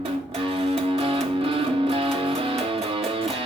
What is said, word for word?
(no speech)